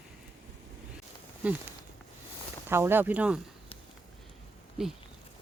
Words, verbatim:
เท่าแล้วพี่น้องนี่